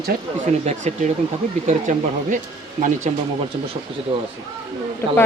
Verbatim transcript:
পিছনে ব্যাক সাইডটা এরকম থাকবে, ভিতরে চেম্বার হবে, মানি চেম্বার, মোবাইল চেম্বার সব কিছু দেওয়া আছে।